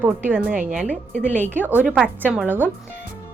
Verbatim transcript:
പൊട്ടി വന്നു കഴിഞ്ഞാൽ ഇതിലേക്ക് ഒരു പച്ചമുളകും